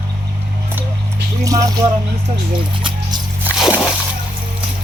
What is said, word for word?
দুই মাস ধরে নিয়ে চলে যাই।